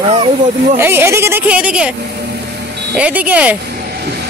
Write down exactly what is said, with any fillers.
এই এদিকে দেখি, এদিকে এদিকে